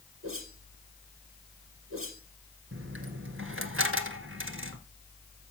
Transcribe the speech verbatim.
(no speech)